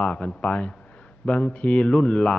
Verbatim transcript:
ว่ากันไปบางทีรุ่นหล